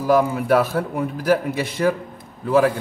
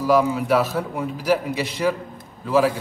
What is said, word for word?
الله من داخل ونبدأ نقشر الورق.